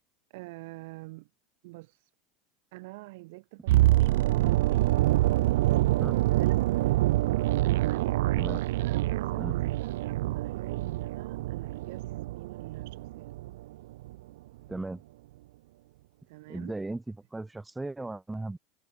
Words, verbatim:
آمم بُص، أنا عايزاك تفكّر أنجز مين الشخصيات. تمام. تمام؟ ابدأي أنتِ فكّري في شخصية وأنا هابدأ.